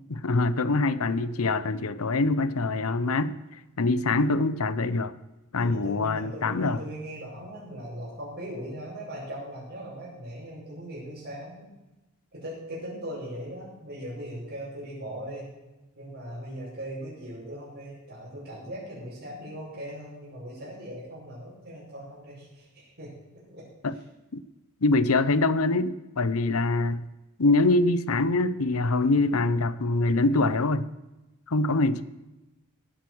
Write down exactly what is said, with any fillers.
À, tôi cũng hay toàn đi chiều, toàn chiều tối lúc có trời uh, mát. Còn đi sáng tôi cũng chả dậy được, toàn ngủ uh, tám giờ. Tôi nghe rõ á, là là không khí buổi sáng mấy bà trong lành rất là mát mẻ, nhưng tôi không ghiền buổi sáng. Cái tính cái tính tôi là vậy đó. Bây giờ ví dụ kêu tôi đi bộ đi, nhưng mà bây giờ kêu đi buổi chiều tôi không đi, tại tôi cảm giác như buổi sáng đi ok hơn, nhưng mà buổi sáng thì lại không nổi cho nên tôi không đi. Ờ, nhưng buổi chiều thấy đông hơn ấy, bởi vì là nếu như đi sáng nhá thì hầu như toàn gặp người lớn tuổi rồi, không có người trẻ.